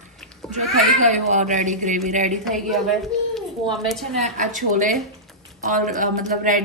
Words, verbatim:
જો થઈ ગયું ઓલરેડી, ગ્રેવી રેડી થઈ ગઈ. હવે હું અમે છે ને આ છોલે ઓર મતલબ રેડી